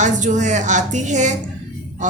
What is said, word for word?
आज जो है आती है